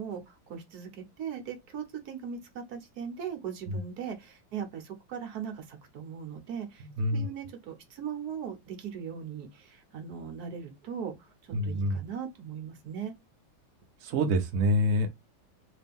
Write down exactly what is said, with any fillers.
をこうし続けて、で、共通点が見つかった時点で、ご自分で、ね、やっぱりそこから花が咲くと思うので、うそういうん。ね、ちょっと質問をできるように、あの、なれると、ちょうんうっといいかん。なと思いますね。そうですね。